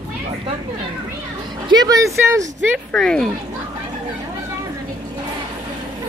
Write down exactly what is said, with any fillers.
Yeah, but it sounds different.